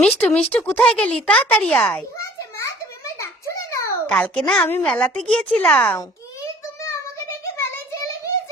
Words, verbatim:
মিষ্টু মিষ্টু কোথায় গেলি? তাড়াতাড়ি আয়। কালকে না আমি মেলাতে গিয়েছিলাম।